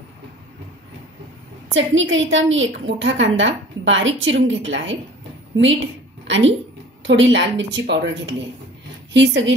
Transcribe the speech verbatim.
चटणीकरिता मी एक मोठा कांदा बारीक चिरून घेतला आहे. मीठ आणि थोडी लाल मिरची पावडर घेतली आहे. ही सगळी